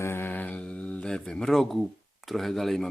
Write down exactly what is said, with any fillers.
lewym rogu. Trochę dalej mam